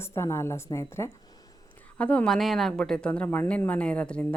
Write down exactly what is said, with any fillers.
ದೇವಸ್ಥಾನ ಅಲ್ಲ ಸ್ನೇಹಿತರೆ, ಅದು ಮನೆ ಏನಾಗ್ಬಿಟ್ಟಿತ್ತು ಅಂದರೆ ಮಣ್ಣಿನ ಮನೆ ಇರೋದ್ರಿಂದ